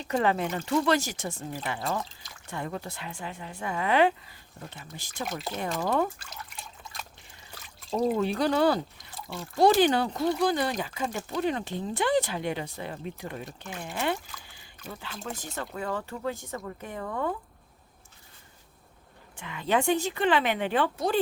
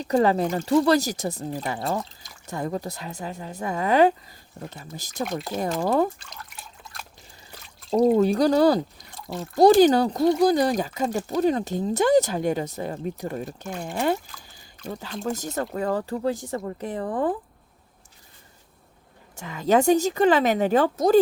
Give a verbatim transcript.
씻으려면 두 번 씻혔습니다요. 자, 이것도 살살살살 이렇게 한번 씻어 볼게요. 오, 이거는 어, 뿌리는 구근은 약한데 뿌리는 굉장히 잘 내렸어요. 밑으로 이렇게. 이것도 한 번 씻었고요. 두 번 씻어 볼게요. 자, 야생 시클라멘을요 뿌리